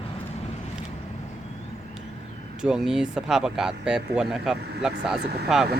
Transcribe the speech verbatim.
ช่วงนี้สภาพอากาศแปรปรวนนะครับรักษาสุขภาพกัน